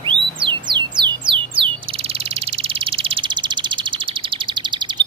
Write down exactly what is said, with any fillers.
(no speech)